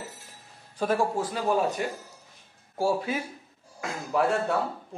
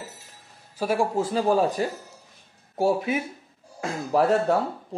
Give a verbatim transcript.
so দেখো প্রশ্নে বলা আছে কফির বাজার দাম